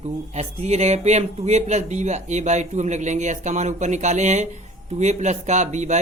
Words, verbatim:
To S three रहेगा पे हम to A plus B A by two हम लिख लेंगे। एस का मान ऊपर निकाले हैं, टू ए प्लस का बी बाई